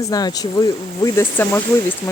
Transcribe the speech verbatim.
Не знаю, чи ви видасться можливість